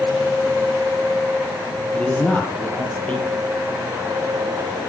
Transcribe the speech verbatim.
It is not. It has speak.